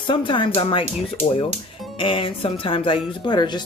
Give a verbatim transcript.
Sometimes I might use oil and sometimes I use butter just